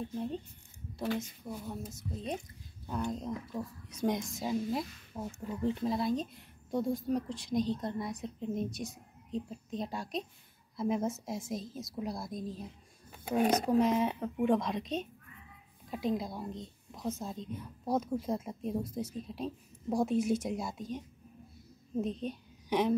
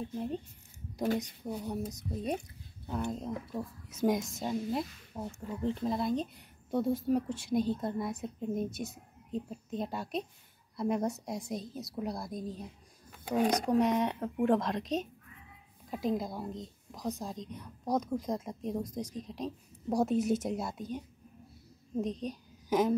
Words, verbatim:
में भी, तो हम इसको हम इसको ये आपको इसमें सन में और प्रो बीट में लगाएंगे। तो दोस्तों में कुछ नहीं करना है, सिर्फ नीचे की पत्ती हटा के हमें बस ऐसे ही इसको लगा देनी है। तो इसको मैं पूरा भर के कटिंग लगाऊंगी, बहुत सारी, बहुत खूबसूरत लगती है दोस्तों इसकी कटिंग, बहुत ईज़िली चल जाती है। देखिए